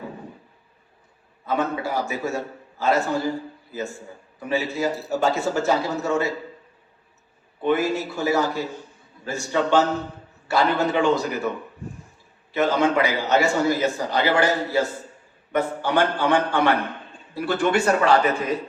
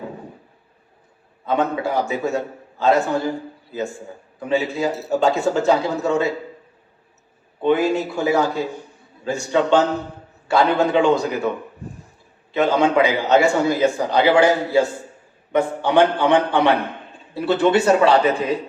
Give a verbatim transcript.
अमन बेटा आप देखो इधर, आ रहा है समझ में? यस सर, तुमने लिख लिया। बाकी सब बच्चे आंखें बंद करो रे, कोई नहीं खोलेगा आंखें, रजिस्टर बंद, कान भी बंद कर लो हो सके तो, केवल अमन पढ़ेगा। आ गया समझ में? यस सर, आगे बढ़े। यस, बस अमन अमन अमन, इनको जो भी सर पढ़ाते थे